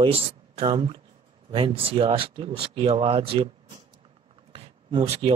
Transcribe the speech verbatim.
voice trembled when she asked. उसकी आवाज़ उसकी